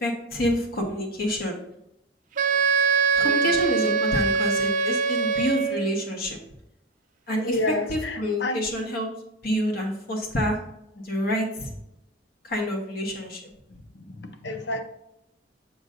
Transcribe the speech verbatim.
effective communication. Communication is important because it, it, it builds relationship. And Yes. effective And communication helps build and foster the right kind of relationship. exactly.